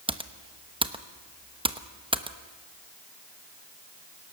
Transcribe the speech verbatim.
(no speech)